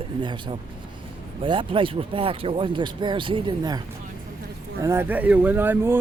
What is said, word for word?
in there, so. But that place was packed. There wasn't a spare seat in there. And I bet you when I moved,